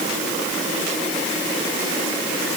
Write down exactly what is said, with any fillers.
(no speech)